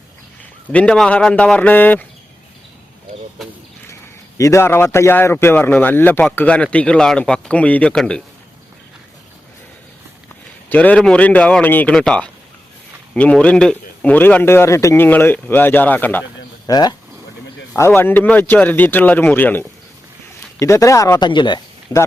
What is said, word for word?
ഇതിൻ്റെ മഹർ എന്താ പറഞ്ഞ്? ഇത് അറുപത്തയ്യായിരം റുപ്യ പറഞ്ഞു. നല്ല പക്ക് കനത്തിക്കുള്ളതാണ്, പക്കും വീതിയൊക്കെ ഉണ്ട്. ചെറിയൊരു മുറി ഉണ്ട്, അത് ഉണങ്ങിക്കണം കേട്ടാ. ഇനി മുറിണ്ട്, മുറി കണ്ടു പറഞ്ഞിട്ട് ഇനി നിങ്ങൾ ബേജാറാക്കണ്ട. ഏ അത് വണ്ടിമ്മ വെച്ച് വരുത്തിയിട്ടുള്ളൊരു മുറിയാണ്. ഇതെത്ര? അറുപത്തഞ്ചല്ലേ?